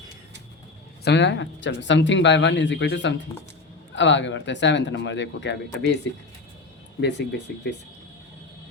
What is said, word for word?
समझ आया। चलो something by one is equal to something. अब आगे बढ़ते हैं सेवन्थ नंबर। देखो क्या बेटा, बेसिक बेसिक बेसिक बेसिक